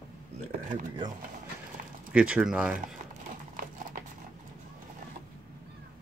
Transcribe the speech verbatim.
There, here we go. Get your knife.